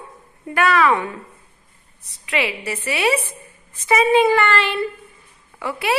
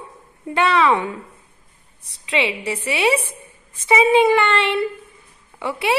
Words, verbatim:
down, straight. This is standing line. Okay.